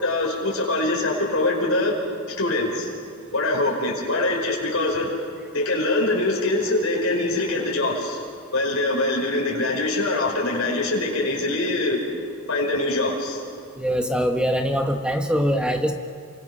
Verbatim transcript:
The schools or colleges have to provide to the students. What I hope means, why just because they can learn the new skills, they can easily get the jobs. While they are while during the graduation or after the graduation, they can easily find the new jobs. Yeah, so we are running out of time, so I just